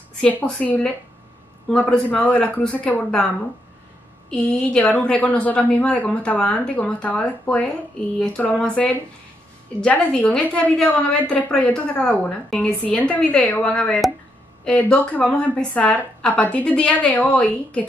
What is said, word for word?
si es posible, un aproximado de las cruces que bordamos y llevar un récord nosotras mismas de cómo estaba antes y cómo estaba después. Y esto lo vamos a hacer, ya les digo, en este video van a ver tres proyectos de cada una. En el siguiente video van a ver eh, dos que vamos a empezar a partir del día de hoy, que